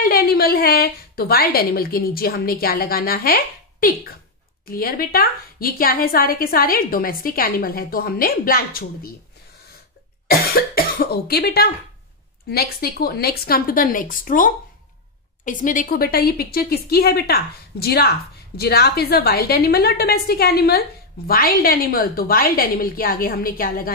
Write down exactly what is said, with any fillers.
Wild animal है, तो wild animal के नीचे हमने क्या लगाना है, टिक। क्लियर बेटा? ये क्या है, सारे के सारे डोमेस्टिक एनिमल है, तो हमने ब्लैंक छोड़ दिए। ओके बेटा, नेक्स्ट देखो, next come to the next row. इसमें देखो बेटा, ये पिक्चर किसकी है बेटा, giraffe. Giraffe is a wild animal और डोमेस्टिक एनिमल? वाइल्ड एनिमल, तो वाइल्ड एनिमल के आगे हमने क्या लगाया,